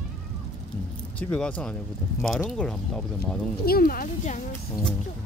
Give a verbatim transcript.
음, 집에 가서 안 해보다. 마른 걸 한번 따보자. 마른 거. 이건 마르지 않았어. 어.